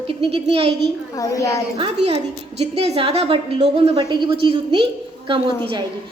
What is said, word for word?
कितनी कितनी आएगी? आधी आधी। जितने ज़्यादा लोगों में बटेगी वो चीज़ उतनी कम होती जाएगी।